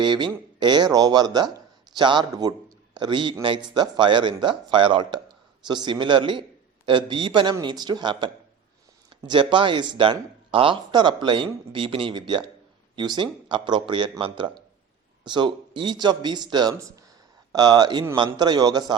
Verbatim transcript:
Waving air over the charred wood reignites the fire in the fire altar. So similarly, a Deepanam needs to happen. Japa is done after applying Deepani Vidya using appropriate mantra. So each of these terms uh, in mantra yoga